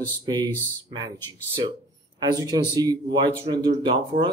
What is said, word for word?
space managing. So as you can see, white render done for us.